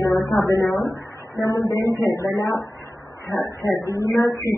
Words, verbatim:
Sabana, Namun then Kevana Kavina